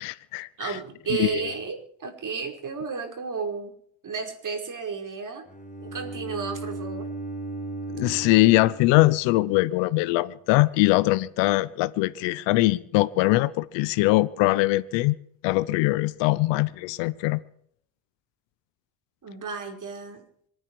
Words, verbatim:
Y Okey, okey, okey, me da como una especie de idea. Continúa, por favor. sí, al final solo pude como ver la mitad y la otra mitad la tuve que dejar y no jugármela porque si no, probablemente al otro día hubiera estado mal y estaba enfermo. Vaya.